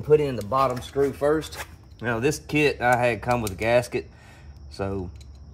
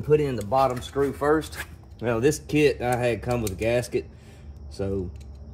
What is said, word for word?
put in the bottom screw first. Now this kit I had come with a gasket, so